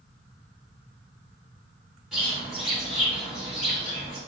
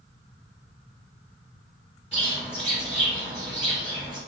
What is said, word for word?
(no speech)